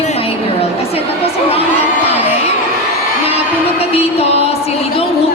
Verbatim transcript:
My Girl. Kasi tapos around that time, na pumunta dito si Lidong